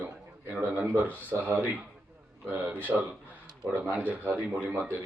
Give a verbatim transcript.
என்னோட நண்பர் ஹரி, விஷால் ஓட மேனேஜர் ஹரி மூலியமாக தெரியும்.